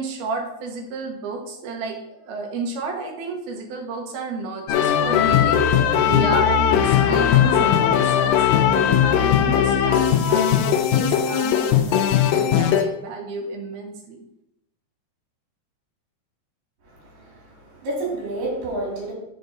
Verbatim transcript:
short physical books, uh, like uh, in short, I think physical books are not just for reading, they are experiencing ourselves. I value immensely. That's a great point. You know,